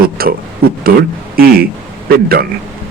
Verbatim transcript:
তথ্য। উত্তর এ পেডন।